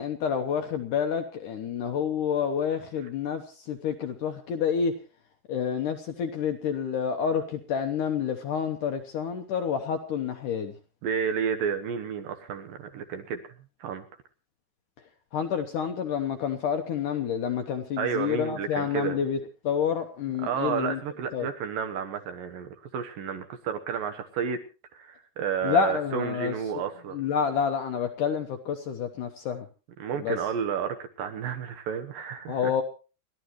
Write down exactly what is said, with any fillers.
انت لو واخد بالك ان هو واخد نفس فكرة، واخد كده ايه آه، نفس فكرة الارك بتاع النمل في هانتر اكس هانتر وحطه الناحية دي. ليه ليه ده مين مين اصلا اللي كان كده فهمت؟ هانتر اكس هانتر لما كان في ارك النمل، لما كان في ايوه مين جزيرة اللي فيها كان نمل كده؟ بيتطور م، ايه اه لا اللي سيبك، لا بيتطور. سيبك من النمل عامة، يعني القصة مش في النمل، القصة بتكلم عن شخصية آه لا سونج آه، جين س- وو اصلا. لا لا لا انا بتكلم في القصة ذات نفسها ممكن اه بس. الارك بتاع النمل فاهم. هو